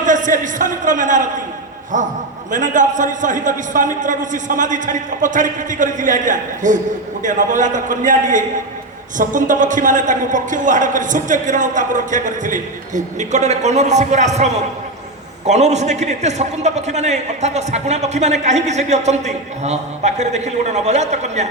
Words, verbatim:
से विश्वामित्र मेनारती हां मेनका अप्सरी सहित विश्वामित्र ऋषि समाधि छाड़ी तपछाड़ी प्रीति करिथिले आज्ञा गोटे नवजात कन्या दिए शकुंत पक्षी माने ताकु पक्षी उहाड़ कर सूर्य किरण तापर रक्षा करिथिले निकट रे कोन ऋषि को आश्रम कोन ऋषि देखि एते शकुंत पक्षी माने अर्थात सागुणा पक्षी माने काहे कि सेठी अछंती हां पाखरे देखिले गोटे नवजात कन्या